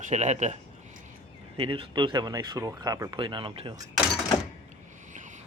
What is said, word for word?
Shit, I had to. They just, those have a nice little copper plate on them too.